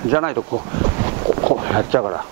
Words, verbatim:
じゃないとこうこうやっちゃうから。